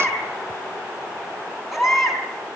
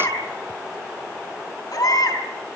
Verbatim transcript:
(no speech)